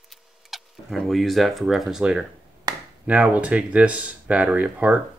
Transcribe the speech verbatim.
And we'll use that for reference later. Now we'll take this battery apart